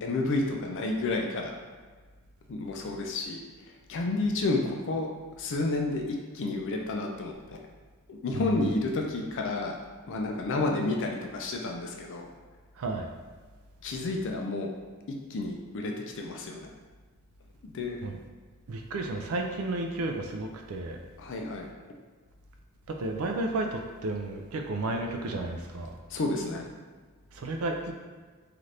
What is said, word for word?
エムブイ とかないぐらいからもそうですし、キャンディーチューンここ数年で一気に売れたなと思って、日本にいる時からはなんか生で見たりとかしてたんですけど、はい、気づいたらもう一気に売れてきてますよね。で、うん、びっくりしたの最近の勢いがすごくて、はいはい、だってバイバイファイトって結構前の曲じゃないですか。そうですね。それが